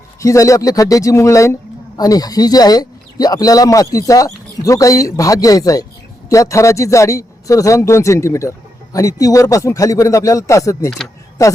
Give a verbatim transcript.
ही झाली आपली खड्ड्याची मूळ लाईन आणि ही जी आहे की आपल्याला मातीचा जो काही भाग घ्यायचा आहे त्या थराची जाडी सर्वसाधारण दोन सेंटीमीटर आणि ती वरपासून खालीपर्यंत आपल्याला तासत न्यायची.